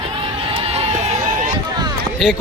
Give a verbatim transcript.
एक